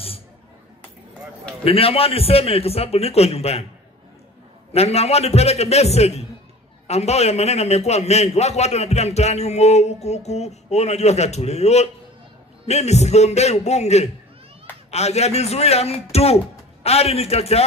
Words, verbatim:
Nimeamua niseme kwa sababu niko nyumbani. Na nimeamua nipeleke message ambao ya maneno yamekuwa mengi. Wako watu wanapita mtaani huko huku huku, wewe unajua Katule. Yo, mimi sigombei ubunge. Hajanizuia mtu. Ali ni kaka